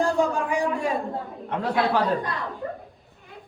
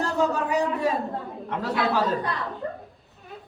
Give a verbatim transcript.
I'm not my father.